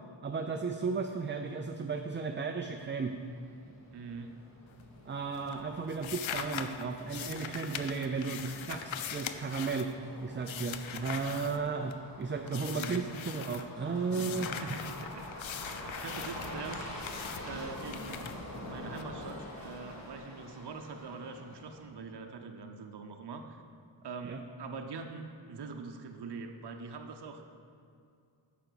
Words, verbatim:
Aber das ist sowas von herrlich, also zum Beispiel so eine bayerische Creme. Mhm. Äh, einfach mit einem Stück Sahne drauf, eine, eine Creme Brûlée, wenn du das knackst, das Karamell. Ich sag dir, äh, ich sag, da holen wir fünf Stunden auf. Äh. Meine Heimatstadt, äh, weiß nicht, wie das Wort das hatte, aber der war schon geschlossen, weil die leider pleite gegangen sind, warum auch immer. Ähm, ja. Aber die hatten ein sehr, sehr gutes Creme Brûlée, weil die haben das auch